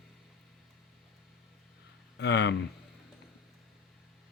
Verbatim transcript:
Um,